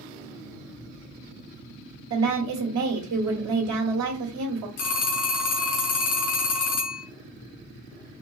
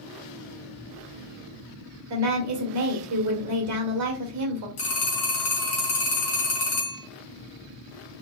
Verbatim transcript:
The man isn't made who wouldn't lay down the life of him for...